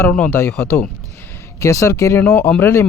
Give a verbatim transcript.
નોંધાયો હતો. કેસર કેરીનો અમરેલી